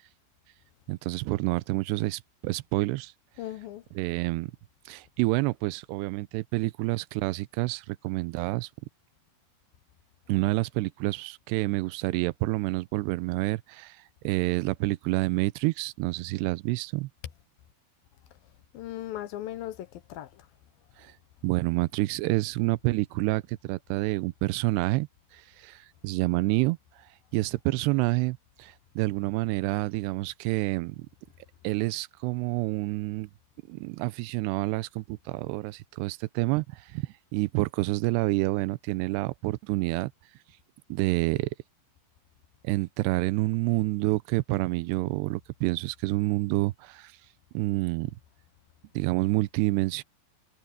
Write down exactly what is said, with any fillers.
Entonces, por no darte muchos es- spoilers. Ujú. em, y bueno, pues obviamente hay películas clásicas recomendadas. Una de las películas que me gustaría por lo menos volverme a ver es la película de Matrix. No sé si la has visto. Mm, más o menos de qué trata. Bueno, Matrix es una película que trata de un personaje que se llama Neo, y este personaje, de alguna manera, digamos que mm, él es como un mm, aficionado a las computadoras y todo este tema, y por cosas de la vida, bueno, tiene la oportunidad de entrar en un mundo que para mí, yo lo que pienso es que es un mundo, mm, digamos, multidimensional,